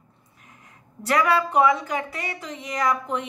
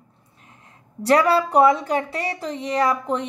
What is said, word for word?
जब आप कॉल करते हैं तो ये आपको